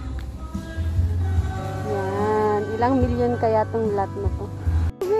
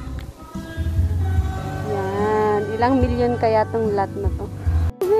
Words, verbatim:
Yan. Ilang milyon kaya tong lot na to?